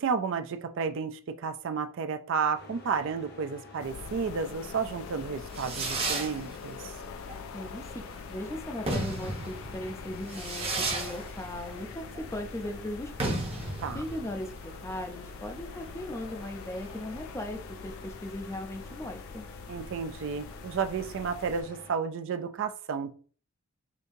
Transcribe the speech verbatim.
Tem alguma dica para identificar se a matéria está comparando coisas parecidas ou só juntando resultados diferentes? Mesmo sim. Veja se a matéria mostra diferenças de método, local e participantes entre os estudos. Tá. Se ignora esses detalhes, pode estar criando uma ideia que não reflete o que as pesquisas realmente mostram. Entendi. Eu já vi isso em matérias de saúde e de educação.